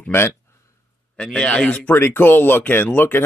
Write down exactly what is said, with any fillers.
meant. And yeah, yeah, he's pretty cool looking. Look at